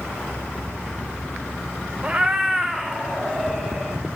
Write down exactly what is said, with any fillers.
(no speech)